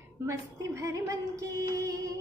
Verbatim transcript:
मस्ती भरे मन की